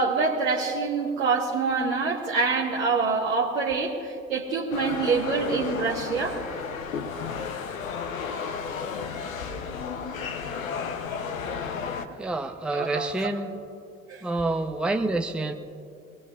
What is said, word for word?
with Russian cosmonauts and uh, operate equipment labeled in Russia. Yeah, uh, Russian. Uh, why Russian?